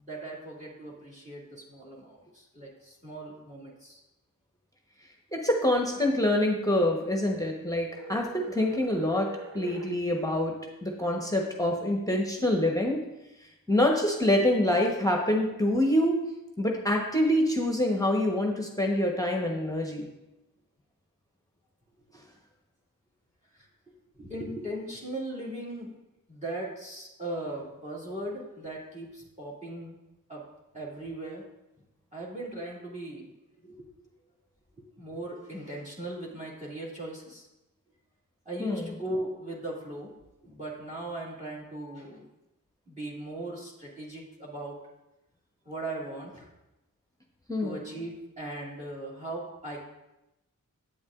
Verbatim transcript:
that I forget to appreciate the small amounts, like small moments. It's a constant learning curve, isn't it? Like, I've been thinking a lot lately about the concept of intentional living, not just letting life happen to you, but actively choosing how you want to spend your time and energy. Intentional living, that's a buzzword that keeps popping up everywhere. I've been trying to be more intentional with my career choices. I used to Hmm. go with the flow, but now I'm trying to be more strategic about what I want to Hmm. achieve and uh, how I